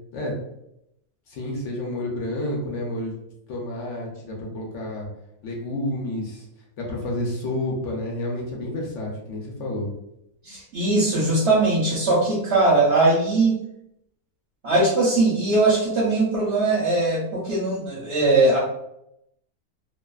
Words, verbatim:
É, sim, seja um molho branco, né? Molho de tomate, dá pra colocar legumes, dá pra fazer sopa, né? Realmente é bem versátil, que nem você falou. Isso, justamente. Só que, cara, aí. Aí, tipo assim, e eu acho que também o problema é, é porque não, é,